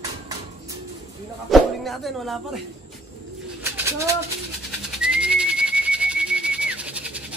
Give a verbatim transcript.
Pinakapuling natin, wala pa rin. So,